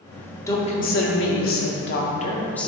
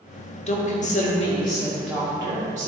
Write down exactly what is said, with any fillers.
"Don't consider me," said the doctor, "as